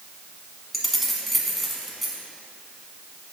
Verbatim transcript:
(no speech)